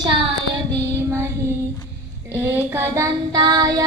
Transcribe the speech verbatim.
धीमहि एकदन्ताय